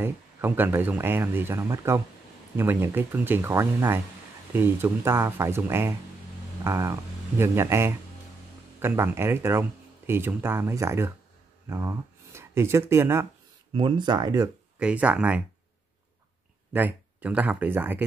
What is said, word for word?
Đấy, không cần phải dùng e làm gì cho nó mất công. Nhưng mà những cái phương trình khó như thế này thì chúng ta phải dùng e, à, nhường nhận e, cân bằng electron thì chúng ta mới giải được. Đó. Thì trước tiên á, muốn giải được cái dạng này, đây chúng ta học để giải cái